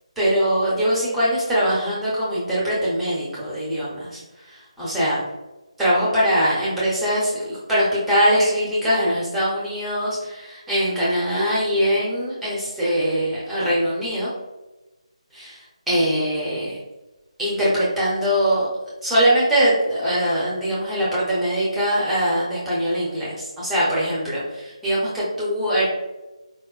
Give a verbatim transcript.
pero llevo cinco años trabajando como intérprete médico de idiomas. O sea, trabajo para empresas, para hospitales, clínicas en los Estados Unidos, en Canadá y en este Reino Unido, eh, interpretando solamente, eh, digamos, en la parte médica, ah, de español e inglés. O sea, por ejemplo, digamos que tú